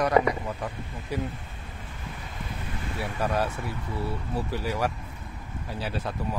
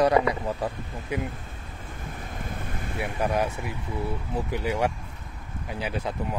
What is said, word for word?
Orang naik motor, mungkin di antara seribu mobil lewat hanya ada satu motor.